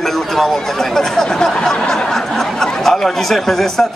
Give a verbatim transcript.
È l'ultima volta che vengo. Allora Giuseppe, sei stato